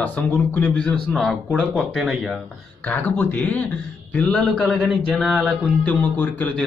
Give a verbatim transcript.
రసం కొనుక్కునే బిజినెస్ నాకు కూడా కొత్తేనయ్యా. కాకపోతే పిల్లలు కలగని జనాల కొంచెమ్మ కోరికలు